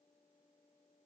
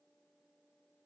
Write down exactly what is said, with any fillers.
(no speech)